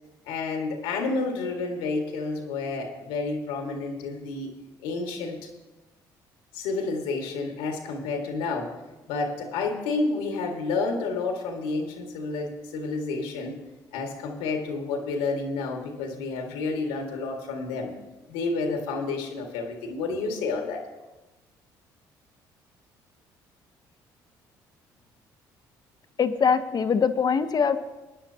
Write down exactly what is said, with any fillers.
And animal driven vehicles were very prominent in the ancient civilization as compared to now. But I think we have learned a lot from the ancient civili- civilization as compared to what we're learning now because we have really learned a lot from them. They were the foundation of everything. What do you say on that? Exactly. With the points you have